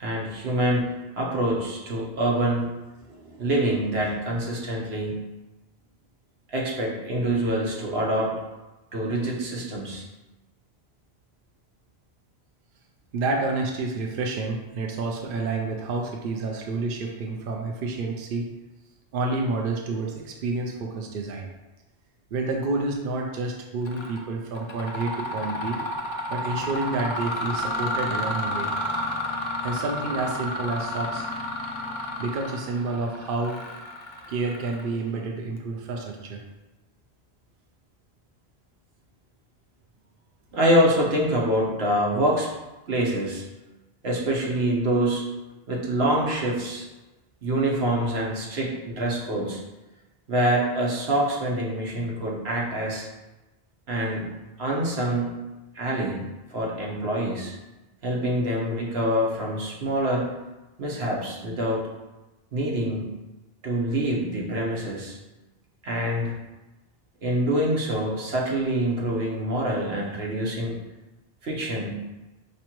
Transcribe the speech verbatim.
and human approach to urban living that consistently expect individuals to adopt to rigid systems. That honesty is refreshing and it's also aligned with how cities are slowly shifting from efficiency only models towards experience focused design, where the goal is not just moving people from point A to point B, but ensuring that they feel supported along the way. And something as simple as socks becomes a symbol of how care can be embedded into infrastructure. I also think about uh, workplaces, especially those with long shifts, uniforms, and strict dress codes, where a socks vending machine could act as an unsung ally for employees, helping them recover from smaller mishaps without needing to leave the premises. And in doing so, subtly improving morale and reducing friction